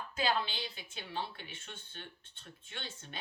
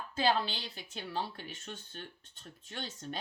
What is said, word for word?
permet effectivement que les choses se structurent et se mettent